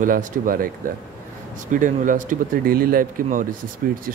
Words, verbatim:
velocity बारा एकदा speed and velocity बद्दल डेली लाइफ की मावरी स्पीडची